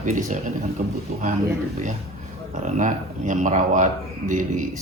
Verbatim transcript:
Tapi saya dengan kebutuhan gitu ya, karena yang merawat diri